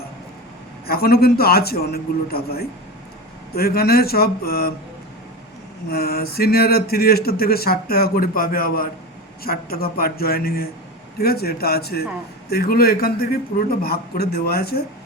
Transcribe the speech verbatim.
এখনও কিন্তু আছে অনেকগুলো টাকায়। তো এখানে সব সিনিয়ররা থ্রি স্টার থেকে ষাট টাকা করে পাবে, আবার ষাট টাকা পার জয়েনিংয়ে, ঠিক আছে, এটা আছে। তো এগুলো এখান থেকে পুরোটা ভাগ করে দেওয়া আছে।